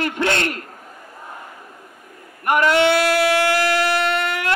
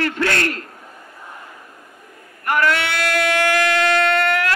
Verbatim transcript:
free. নারে